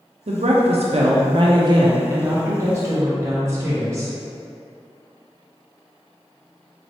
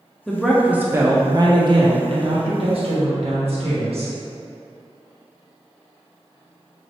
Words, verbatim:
The breakfast bell rang again, and Doctor Dexter went downstairs.